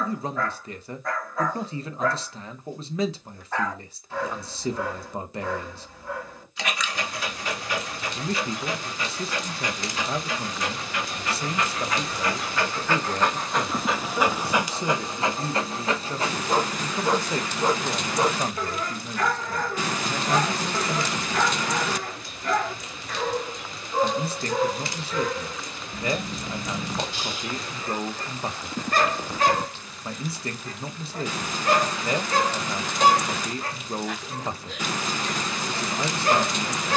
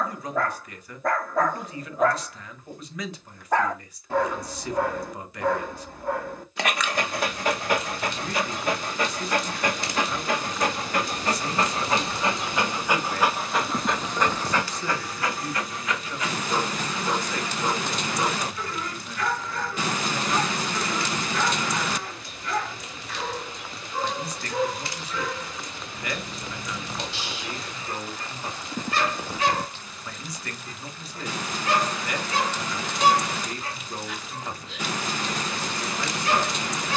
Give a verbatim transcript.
I run this theatre would not even understand what was meant by a free list, uncivilized barbarians. English people assist each other throughout the continent in the same stuffy clothes that they wear at home. It's absurdity of even being justice and compensation for the thunder of humanity, and their unusual politicians. My instinct would not mislead me. There I found hot coffee and rolls and butter. My instinct would not mislead me. There I found hot coffee and rolls and butter. As if I was standing